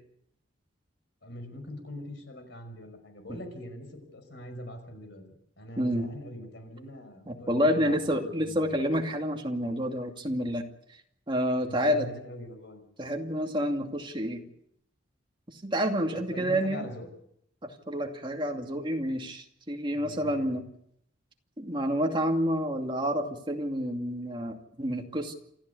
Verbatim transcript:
مش ممكن تكون مفيش شبكة عندي ولا حاجة. بقول لك ايه، انا لسه كنت اصلا عايز ابعت لك دلوقتي، انا امم زهقان قوي، ما تعمل لنا فطار والله يا ابني كده. أنا لسه لسه بكلمك حالا عشان الموضوع ده، اقسم بالله. آه انا تعالى. جعان قوي والله. تحب مثلا نخش ايه؟ بس انت عارف انا مش قد اختار كده لنا حاجة على يعني. ذوقك. اختار لك حاجة على ذوقي، مش تيجي مثلا معلومات عامة، ولا اعرف الفيلم من من القصة؟